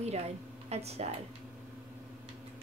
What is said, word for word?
We died. That's sad.